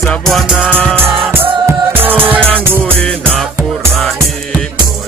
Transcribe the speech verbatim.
na Bwana, roho yangu inafurahi.